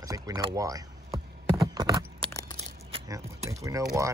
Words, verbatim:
I think we know why. Yeah, I think we know why.